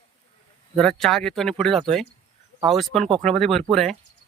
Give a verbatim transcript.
जरा चहा घेतो आणि पुढे जातोय. पाऊस पण कोकणामध्ये भरपूर आहे.